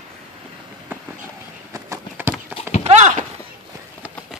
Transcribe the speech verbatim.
Ah!